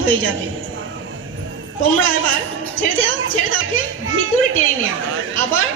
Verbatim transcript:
হয়ে যাবে। তোমরা এবার ছেড়ে দাও, ছেড়ে দাওকে ভিতরে টেনে নেওয়া, আবার